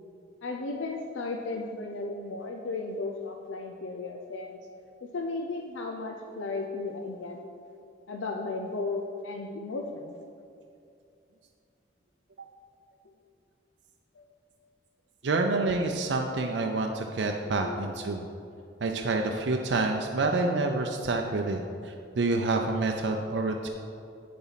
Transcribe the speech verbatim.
I've even started journaling more during those offline periods, and it's amazing how much clarity I get about my goals and emotions. Journaling is something I want to get back into. I tried a few times, but I never stuck with it. Do you have a method or routine?